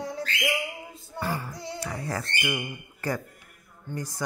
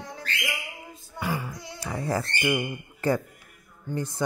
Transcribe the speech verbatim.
I have to get me some